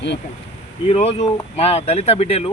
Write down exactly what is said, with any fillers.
ఈరోజు మా దళిత బిడ్డలు